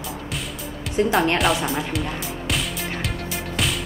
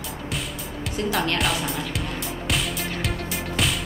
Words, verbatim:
ซึ่งตอนนี้เราสามารถทำได้